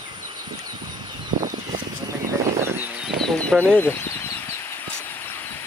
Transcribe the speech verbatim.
Umpan aja.